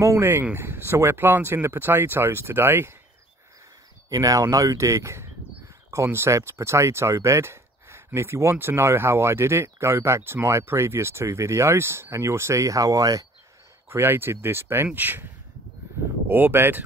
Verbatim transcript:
Morning. So we're planting the potatoes today in our no-dig concept potato bed, and if you want to know how I did it, go back to my previous two videos and you'll see how I created this bench or bed,